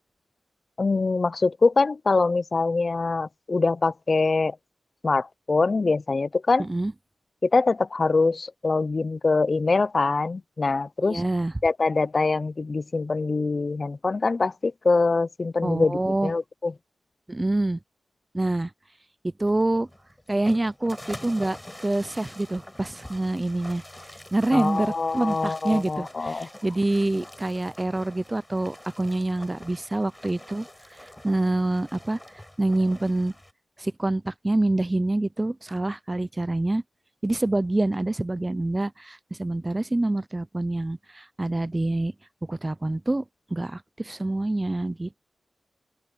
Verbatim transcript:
Mmm, maksudku kan kalau misalnya udah pakai smartphone, biasanya tuh kan Mhm. kita tetap harus login ke email kan. Nah, terus Iya. data-data yang di disimpen di handphone kan pasti kesimpen juga di Oh, email tuh. mhm. Nah, itu kayaknya aku waktu itu nggak ke-save gitu pas nge ininya, ngerender kontaknya gitu. Oh. Jadi kayak error gitu atau akunnya yang nggak bisa waktu itu nge apa, nyimpen si kontaknya, mindahinnya gitu, salah kali caranya. Jadi sebagian ada, sebagian enggak. Nah, sementara si nomor telepon yang ada di buku telepon tuh nggak aktif semuanya gitu.